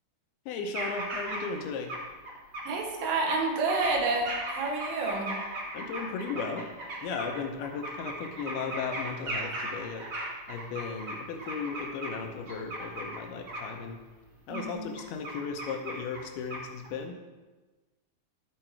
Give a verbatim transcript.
Hey, Shauna, how are you doing today? Hey Scott, I'm good. How are you? I'm doing pretty well. Yeah, I've been I've been kind of thinking a lot about mental health today. I, I've been I've been through a good amount over over my lifetime, and I was also just kind of curious what what your experience has been.